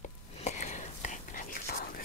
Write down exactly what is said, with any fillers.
Okay, I'm gonna have you fall